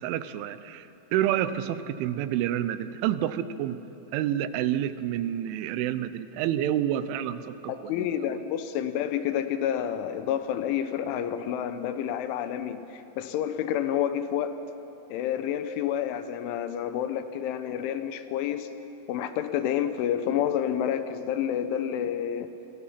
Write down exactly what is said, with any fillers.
اسالك سؤال، ايه رايك في صفقه امبابي لريال مدريد؟ هل ضافتهم؟ هل قللت من ريال مدريد؟ هل هو فعلا صفقه كويسه؟ اكيد. بص، امبابي كده كده اضافه لاي فرقه هيروح لها. امبابي لعيب عالمي، بس هو الفكره ان هو جه في وقت آه، الريال فيه واقع، زي ما زي ما بقول لك كده. يعني الريال مش كويس ومحتاج تدعيم في في معظم المراكز. ده اللي ده اللي